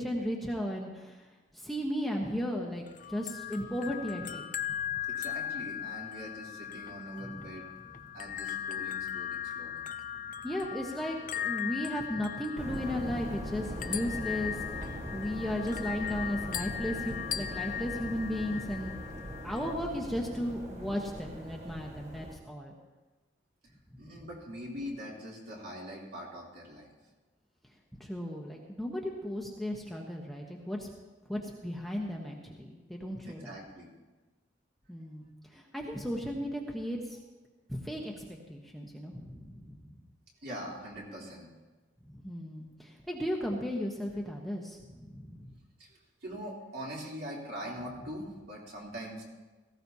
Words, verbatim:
and richer and see me, I'm here, like just in poverty, I feel. Exactly, and we are just sitting on our bed and just scrolling, scrolling, scrolling. Yeah, it's like we have nothing to do in our life. It's just useless. We are just lying down as lifeless, hu- like lifeless human beings, and our work is just to watch them and admire them. That's all. Mm, But maybe that's just the highlight part of their life. True. Like nobody posts their struggle, right? Like what's what's behind them actually. They don't show that. Exactly. Hmm. I think social media creates fake expectations, you know. Yeah, one hundred percent. Hmm. Like, do you compare yourself with others? You know, honestly, I try not to, but sometimes